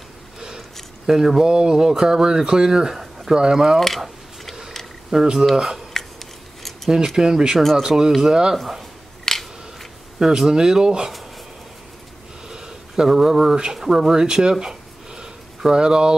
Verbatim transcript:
in your bowl with a little carburetor cleaner, dry them out. There's the hinge pin, be sure not to lose that. There's the needle, got a rubber rubbery tip, dry it all